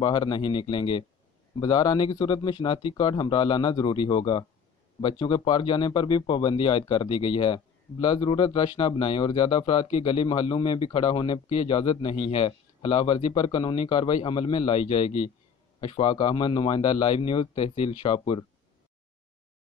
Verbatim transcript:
बाहर नहीं निकलेंगे। बाज़ार आने की सूरत में शनाख्ती कार्ड हमरा लाना ज़रूरी होगा। बच्चों के पार्क जाने पर भी पाबंदी आयद कर दी गई है। बिला ज़रूरत रश ना बनाएं और ज़्यादा अफराद की गली महलों में भी खड़ा होने की इजाज़त नहीं है। खिलाफ वर्जी पर कानूनी कार्रवाई अमल में लाई जाएगी। अशफाक अहमद, नुमाइंदा, लाइव न्यूज़, तहसील शाहपुर।